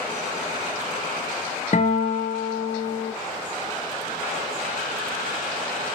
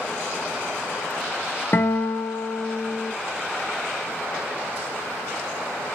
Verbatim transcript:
(no speech)